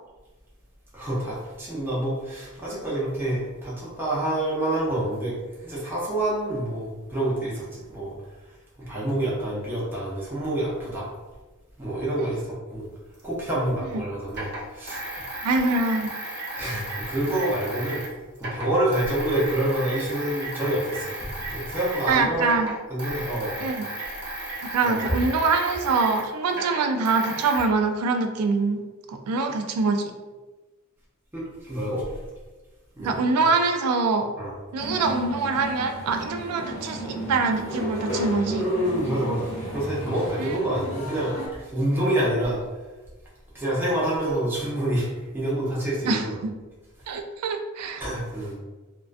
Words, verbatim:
다 친 너무 아직까지 이렇게 다쳤다 할 만한 건 없는데 진짜 사소한 뭐 그런 것들이 있었지. 뭐 발목이 약간 삐었다, 근데 손목이 아프다, 뭐 이런 거 있었고 코피 한 번 나고 얼마 전에. 아이고. 그거 말고는 병원을 갈 정도의 그럴 만한 이슈는 전혀 없었어요. 생각보다 아, 약간 근데 어. 응. 약간 운동하면서 한 번쯤은 다 다쳐볼 만한 그런 느낌으로 다친 거지. 응? 뭐라고? 그러니까 운동하면서 응. 누구나 운동을 하면 아, 이 정도는 다칠 수 있다라는 느낌으로 다친 거지. 음, 맞아 맞아. 그래서 병원 이런 거 아니고 그냥 운동이 아니라 그냥 생활하면서도 충분히 이 정도 다칠 수 있는